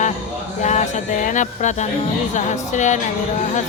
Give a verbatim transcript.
या शतेन प्रतनोति सहस्रेण विरोह